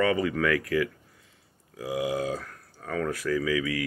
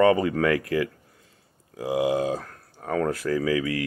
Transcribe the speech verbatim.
probably make it, uh, I want to say maybe